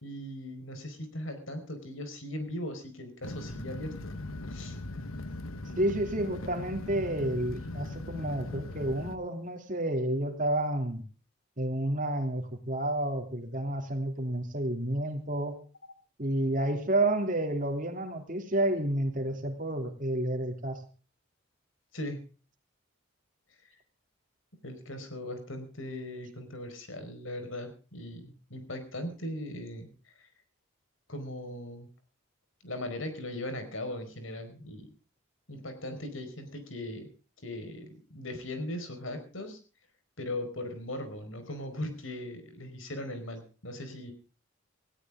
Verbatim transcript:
Y no sé si estás al tanto que ellos siguen vivos y que el caso sigue abierto. Sí, sí, sí, justamente hace como creo que uno o dos meses ellos estaban en una, en el juzgado, que estaban haciendo como un seguimiento, y ahí fue donde lo vi en la noticia y me interesé por eh, leer el caso. Sí. El caso bastante controversial, la verdad, y impactante eh, como la manera que lo llevan a cabo en general, y impactante que hay gente que, que defiende sus actos, pero por morbo, no como porque les hicieron el mal. No sé si